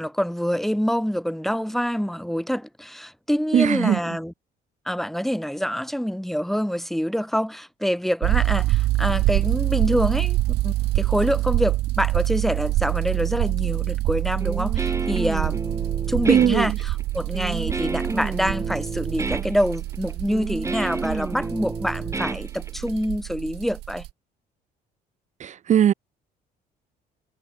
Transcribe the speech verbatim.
Nó còn vừa êm mông rồi còn đau vai, mỏi gối thật. Tuy nhiên là, à, bạn có thể nói rõ cho mình hiểu hơn một xíu được không? Về việc đó là, à, à, cái bình thường ấy, ừm, ừm, cái khối lượng công việc bạn có chia sẻ là dạo gần đây nó rất là nhiều đợt cuối năm, đúng không? Thì, à, trung bình ha, một ngày thì đạn bạn đang phải xử lý các cái đầu mục như thế nào và nó bắt buộc bạn phải tập trung xử lý việc vậy? Ừm.